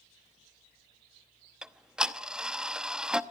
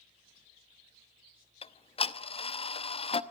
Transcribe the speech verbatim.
(no speech)